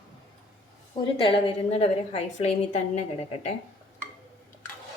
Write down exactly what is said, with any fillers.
ഒരു തിള വരുന്നത് വരെ ഹൈ ഫ്ലെയിമിൽ തന്നെ കിടക്കട്ടെ.